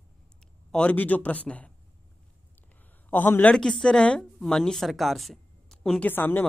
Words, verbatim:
और भी जो प्रश्न है, और हम लड़ किससे रहे हैं? माननीय सरकार से, उनके सामने